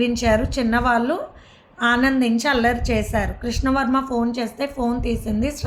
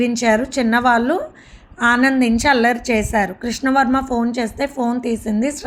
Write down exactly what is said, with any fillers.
దించారు. చిన్నవాళ్ళు ఆనందించి అల్లరి చేశారు. కృష్ణవర్మ ఫోన్ చేస్తే ఫోన్ తీసింది